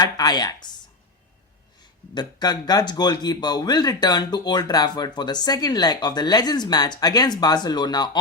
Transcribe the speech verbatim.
at Ajax. The Dutch goalkeeper will return to Old Trafford for the second leg of the Legends match against Barcelona